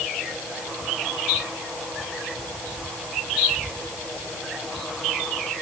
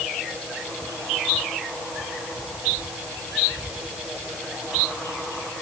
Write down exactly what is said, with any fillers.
(no speech)